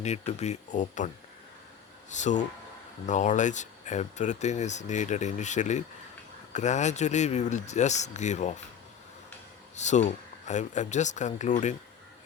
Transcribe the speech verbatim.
need to be open. So knowledge, everything is needed initially. Gradually we will just give off. So I, I'm just concluding